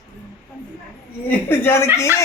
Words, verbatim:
Janaki